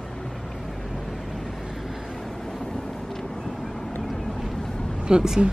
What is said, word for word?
Can't see.